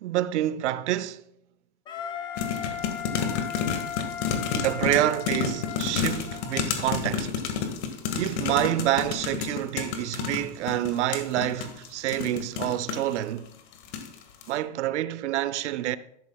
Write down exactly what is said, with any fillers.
But in practice, the priorities shift with context. If my bank security is weak and my life savings are stolen, my private financial data